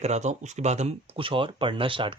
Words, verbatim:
कराता हूँ, उसके बाद हम कुछ और पढ़ना स्टार्ट